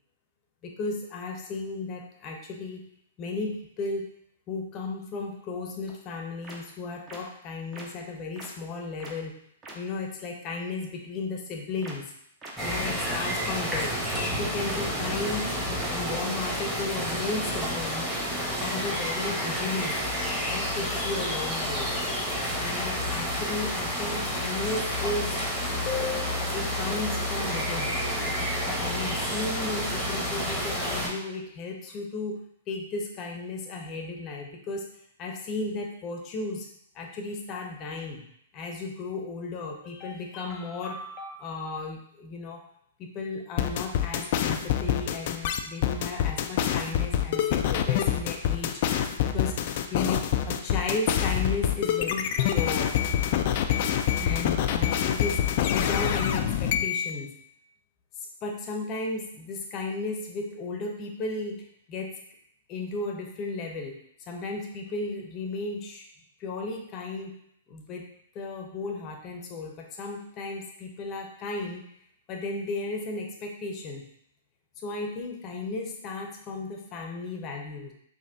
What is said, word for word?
because I have seen that actually many people who come from close knit families who are taught kindness at a very small level, you know, it's like kindness between the siblings, you know, it starts from there. You can be kind and warm hearted to your own siblings from the very beginning. That takes you a long way. And actually, I think kindness is, it comes from within. And seeing your siblings people around you, it helps you to take this kindness ahead in life, because I've seen that virtues actually start dying as you grow older. People become more, uh, you know, people are not as sympathetic and they don't have as much kindness as they progress in their age, because you know a child's kindness is very pure and uh, it is without any expectations. But sometimes this kindness with older people gets into a different level. Sometimes people remain sh- purely kind with the whole heart and soul, but sometimes people are kind, but then there is an expectation. So I think kindness starts from the family values.